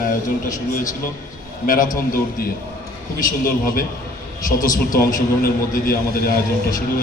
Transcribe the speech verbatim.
আয়োজনটা শুরু হয়েছিল ম্যারাথন দৌড় দিয়ে, খুবই সুন্দরভাবে স্বতঃস্ফূর্ত অংশগ্রহণের মধ্যে দিয়ে আমাদের আয়োজনটা শুরু